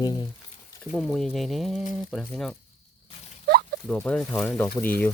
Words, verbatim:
นี่นี่คือบุ้มมูใหญ่ๆเนี่ยปวดพี่น้องดอกเพราะต้นเขาดอกพอดีอยู่